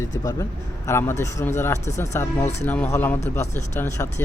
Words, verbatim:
দিতে পারবেন। আর আমাদের শোরুমে যারা আসতেছেন চাঁদ মহল সিনেমা হল আমাদের বাস স্ট্যান্ডের সাথে